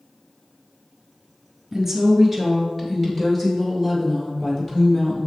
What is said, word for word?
And so we jogged into dozy little Lebanon by the Blue Mountain